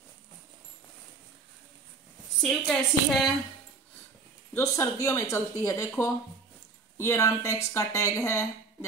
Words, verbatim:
Silk ऐसी है जो सर्दियों में चलती है। देखो ये रामटेक्स का टैग है,